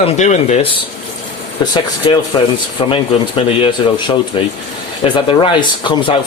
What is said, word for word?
I'm doing this, the six girlfriends from England many years ago showed me, is that the rice comes out